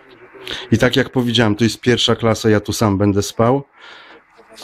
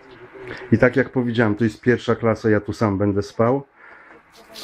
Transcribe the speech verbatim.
I tak jak powiedziałem, to jest pierwsza klasa, ja tu sam będę spał.